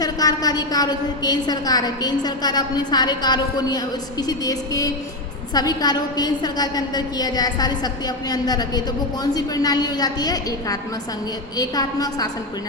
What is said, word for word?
सरकार का अधिकार होता है, केंद्र सरकार है, केंद्र सरकार अपने सारे कार्यों को किसी देश के सभी कार्यों को केंद्र सरकार के अंदर किया जाए, सारी शक्ति अपने अंदर रखे, तो वो कौन सी प्रणाली हो जाती है, एकात्मक संघ एकात्मक शासन प्रणाली।